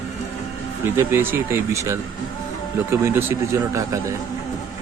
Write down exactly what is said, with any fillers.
ফ্রিতে পেয়েছি, এটাই বিশাল। লোকে উইন্ডো সিটের জন্য টাকা দেয়।